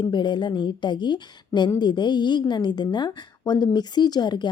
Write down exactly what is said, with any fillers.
ಬೇಳೆ ಎಲ್ಲ ನೀಟಾಗಿ ನೆಂದಿದೆ. ಈಗ ನಾನು ಇದನ್ನು ಒಂದು ಮಿಕ್ಸಿ ಜಾರ್ಗೆ